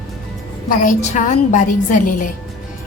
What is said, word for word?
बघा हे छान बारीक झालेलं आहे.